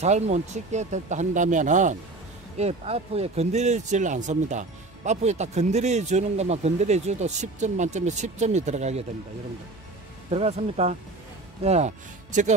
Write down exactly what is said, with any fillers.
잘 못 찍게 됐다 한다면은 예, 빠프에 건드리질 않습니다. 빠프에 딱 건드려 주는 것만 건드려 줘도 십 점 만점에 십 점이 들어가게 됩니다. 여러분들 들어갔습니까? 예, 지금